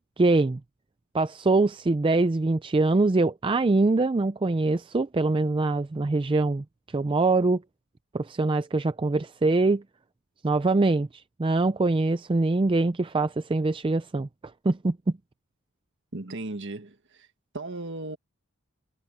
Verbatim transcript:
Quem? Passou-se dez, vinte anos e eu ainda não conheço, pelo menos na, na região que eu moro, profissionais que eu já conversei, novamente, não conheço ninguém que faça essa investigação. Entendi. Então,